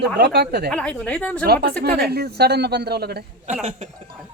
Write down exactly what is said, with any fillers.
Block ಆಗ್ತದೆ. ಅಲ್ಲ ಇದು ಐದು ನಿಮಿಷ ಮತ್ತೆ ಸಿಗ್ತದೆ. ಸಡನ್ ಬಂದ್ರೆ ಒಳಗಡೆ ಅಲ್ಲ